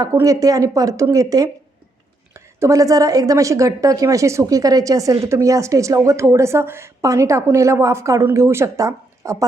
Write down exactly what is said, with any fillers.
टाकून घेते आणि परतून घेते. तुम्हाला जरा एकदम अशी घट्ट किंवा अशी सुकी करायची असेल तर तुम्ही या स्टेजला उगं थोडंसं पाणी टाकून याला वाफ काढून घेऊ शकता.